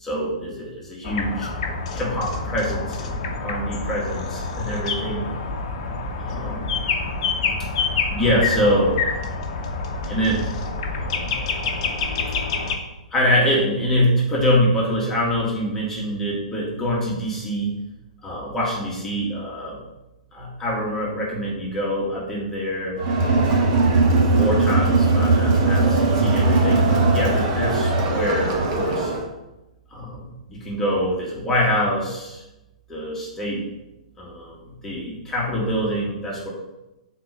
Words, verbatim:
So it's a, it's a huge hip-hop presence, R and B presence, and everything. Um, yeah, so, and then, I, I it, and if to put that on your bucket list, I don't know if you mentioned it, but going to D C, uh, Washington D C, uh, I would recommend you go. I've been there four times, five times, I haven't seen everything. Yeah, that's where, of course, um, you can go visit White House, the state, um, the Capitol building. That's where